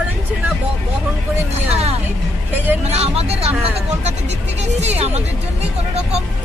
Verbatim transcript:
বহন করে নিয়ে আসি, সেই জন্য আমাদের আমরা তো কলকাতার দিক থেকে এসেছি, আমাদের জন্যই কোনো রকম